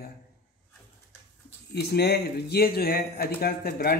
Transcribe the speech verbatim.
इसमें ये जो है अधिकांशतः ब्रांड